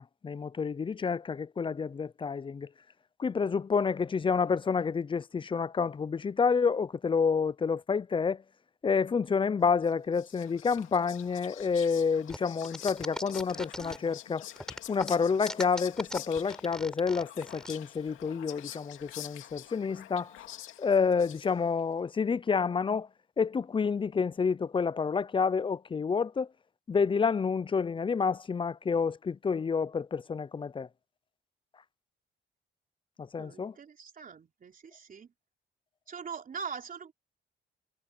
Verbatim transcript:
nei motori di ricerca, che è quella di advertising. Qui presuppone che ci sia una persona che ti gestisce un account pubblicitario o che te lo, te lo fai te, e funziona in base alla creazione di campagne. E, diciamo, in pratica, quando una persona cerca una parola chiave, questa parola chiave, se è la stessa che ho inserito io, diciamo che sono inserzionista, eh, diciamo, si richiamano, e tu quindi che hai inserito quella parola chiave o keyword, vedi l'annuncio in linea di massima che ho scritto io per persone come te. Ha Ah, senso? interessante, sì, sì. Sono, no, sono